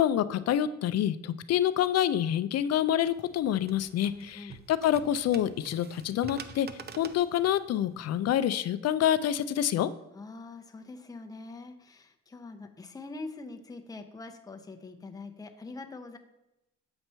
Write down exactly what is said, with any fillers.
論が偏ったり、特定の考えに偏見が生まれることもありますね。うん。だからこそ、一度立ち止まって、本当かなと考える習慣が大切ですよ。ああ、そうですよね。今日はあの エスエヌエス について詳しく教えていただいてありがとうございます。